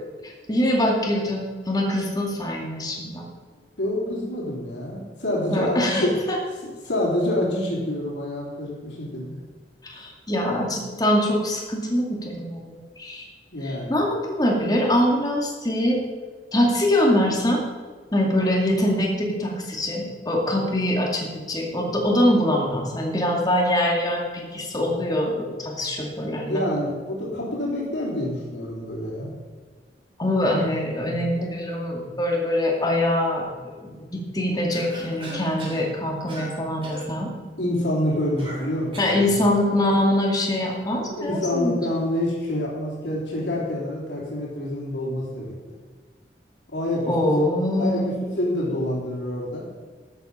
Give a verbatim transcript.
Yine bak güldün. Bana kızdın sen yine şimdi. Yok kızmadım ya. Sadece Ha. acı çek s- sadece acı çekiyorum hayatımda bir şey değil. Ya cidden çok sıkıntılı bir durum olmuş. Ne Yani yapılabilir? Ambulans değil. Taksi göndersen. Hani böyle yetenekli bir taksici. O kapıyı açabilecek. O da, o da mı bulamaz? Hani biraz daha yer yön bilgisi oluyor taksi şoförlerine. yani o da kapıda bekler diye düşünüyorum böyle ya. Ama hani önemli bir durum böyle böyle ayağa gitti gidecek yani kendi kalkamıyor falan desem. İnsanlık öldürür yok. Yani insanlık namına bir şey yapmaz mı ya İnsanlık sence? namına hiçbir şey yapmaz. Ke- Çeker kenara taksimetresinin dolması demektir. O ayaküstü, se- Oo. ayaküstü seni de dolandırır orada.